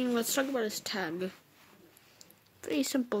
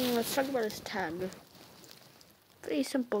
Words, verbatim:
Let's talk about his tag. Pretty simple